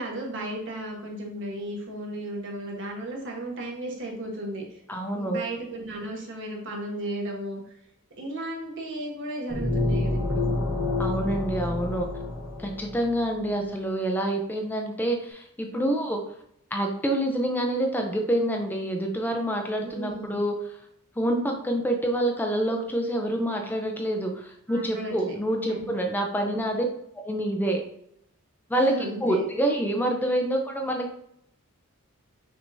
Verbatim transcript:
కాదు. బయట కొంచెం ఈ ఫోన్‌లు చూడడం వల్ల, దానివల్ల సగం టైమ్ వేస్ట్ అయిపోతుంది. అవును. బయట కొన్ని అనవసరమైన పనులు జేయడము, ఇలాంటియి కూడా జరుగుతున్నాయి గదా! ఇప్పుడు. అవునండి. అవును. ఖచ్చితంగా అండి. అసలు ఎలా అయిపోయిందంటే, ఇప్పుడు యాక్టివ్ లిజనింగ్ అనేది తగ్గిపోయిందండి. ఎదుటివారు మాట్లాడుతున్నప్పుడు హ్మ్. ఫోను పక్కన పెట్టి వాళ్ళ కళ్ళల్లోకి చూసి ఎవరు మాట్లాడట్లేదు. "నువ్వు చెప్పు, మాట్లాడట్లే. నువ్వు చెప్పు. న నా పని నాదే, నీ పని నీదే." వాళ్ళకి అంతే. పూర్తిగా ఏం అర్థమైందో కూడా మనకి